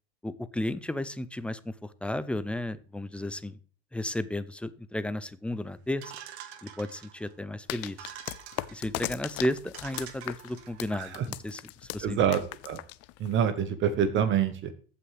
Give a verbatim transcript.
O o cliente vai se sentir mais confortável, né, vamos dizer assim, recebendo, se eu entregar na segunda ou na terça, ele pode se sentir até mais feliz. E se eu entregar na sexta, ainda tá dentro do combinado, não sei se se você entende. Exato, tá. Não, entendi perfeitamente.